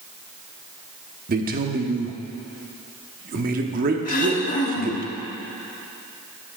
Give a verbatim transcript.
They tell me you, you made a great deal of it.